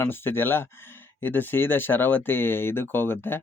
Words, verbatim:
ಕಾಣಿಸ್ತಿದೆಯಲ್ಲ, ಇದು ಸೀದಾ ಶರಾವತಿ ಇದಕ್ಕೆ ಹೋಗುತ್ತೆ.